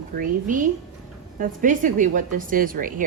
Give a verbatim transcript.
gravy. That's basically what this is right here.